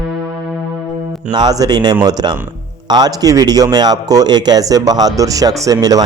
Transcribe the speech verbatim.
नाज़रीन मोहतरम, आज की वीडियो में आपको एक ऐसे बहादुर शख्स से मिलवाएंगे